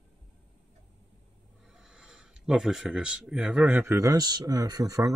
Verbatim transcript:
Lovely figures. Yeah, very happy with those uh, from front.